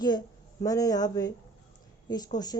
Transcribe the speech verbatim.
ये मैंने यहाँ पे इस क्वेश्चन